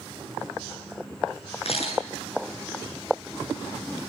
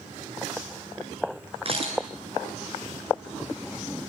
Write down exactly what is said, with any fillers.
(no speech)